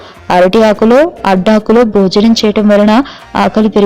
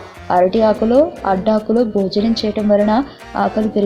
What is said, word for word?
అరటి ఆకులో అడ్డాకులో భోజనం చేయటం వలన ఆకలి పెరుగు